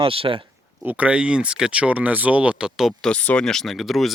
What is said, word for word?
Наше українське чорне золото, тобто соняшник, друзі.